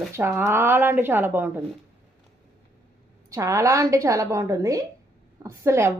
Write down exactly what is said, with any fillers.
చాలా అంటే చాలా బాగుంటుంది, చాలా అంటే చాలా బాగుంటుంది. అస్సలు